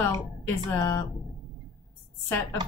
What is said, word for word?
well is a set of